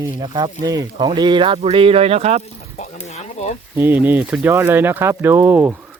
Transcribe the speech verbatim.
นี่นะครับนี่ของดีราชบุรีเลยนะครับเปาะงามๆครับผมนี่นี่สุดยอดเลยนะครับดู